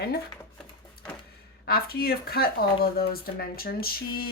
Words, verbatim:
After you have cut all of those dimensions, she